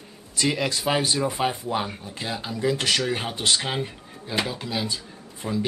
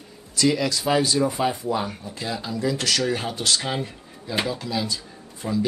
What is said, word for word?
T X five zero five one. Okay, I'm going to show you how to scan your document from